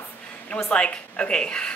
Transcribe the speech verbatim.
And it was like, okay,